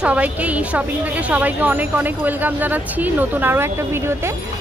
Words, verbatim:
সবাইকে ই শপিং থেকে সবাইকে অনেক অনেক ওয়েলকাম জানাচ্ছি নতুন আরও একটা ভিডিওতে।